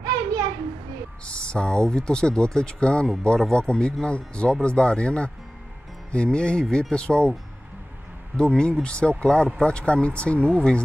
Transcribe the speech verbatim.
M R V. Salve, torcedor atleticano. Bora voar comigo nas obras da Arena M R V, pessoal. Domingo de céu claro, praticamente sem nuvens.